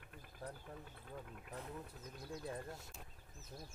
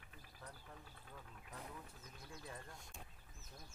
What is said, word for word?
फल फल जो फल वो चीज़ें मिले जाएगा।